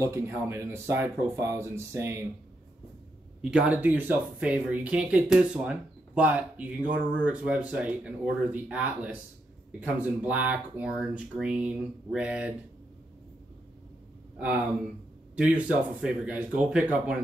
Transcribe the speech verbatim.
looking helmet, and the side profile is insane. You got to do yourself a favor. You can't get this one, but you can go to Rurik's website and order the Atlas. It comes in black, orange, green, red. Um, do yourself a favor, guys. Go pick up one of